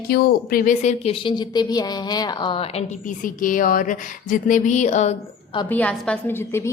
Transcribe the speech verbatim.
क्यों previous year question जितने भी आए हैं एनटीपीसी के और जितने भी अभी आसपास में जितने भी